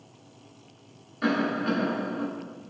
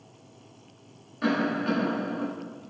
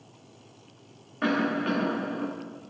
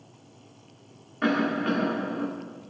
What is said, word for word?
(no speech)